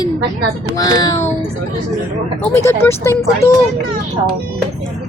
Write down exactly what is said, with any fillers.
Wow! Oh my God, first time ko to!